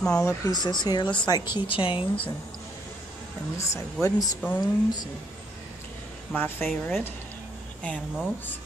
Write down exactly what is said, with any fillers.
Smaller pieces here, looks like keychains and and just like wooden spoons and my favorite animals.